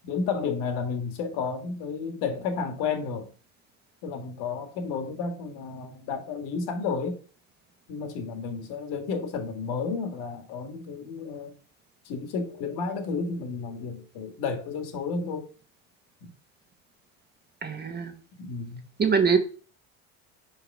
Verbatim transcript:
đến tầm điểm này là mình sẽ có những cái tệp khách hàng quen rồi, tức là mình có kết nối với các đại lý sẵn rồi ấy. Nhưng mà chỉ là mình sẽ giới thiệu các sản phẩm mới hoặc là có những cái chiến dịch khuyến mãi các thứ thì mình làm việc để đẩy cái doanh số lên thôi. À, ừ. Nhưng mà nếu